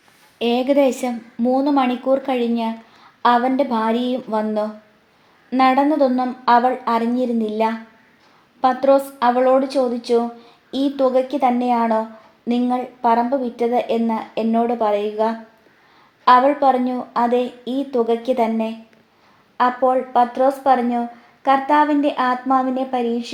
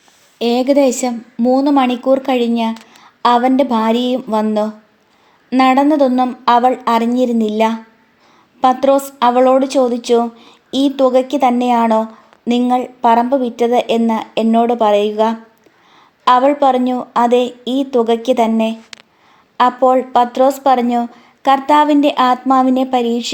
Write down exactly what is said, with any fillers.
ഏകദേശം മൂന്ന് മണിക്കൂർ കഴിഞ്ഞ് അവൻ്റെ ഭാര്യയും വന്നു. നടന്നതൊന്നും അവൾ അറിഞ്ഞിരുന്നില്ല. പത്രോസ് അവളോട് ചോദിച്ചു, ഈ തുകയ്ക്ക് തന്നെയാണോ നിങ്ങൾ പറമ്പ് വിറ്റത് എന്ന് എന്നോട് പറയുക. അവൾ പറഞ്ഞു, അതെ, ഈ തുകയ്ക്ക് തന്നെ. അപ്പോൾ പത്രോസ് പറഞ്ഞു, കർത്താവിൻ്റെ ആത്മാവിനെ പരീക്ഷ